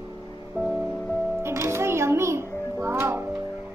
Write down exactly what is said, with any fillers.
It is so yummy. Wow.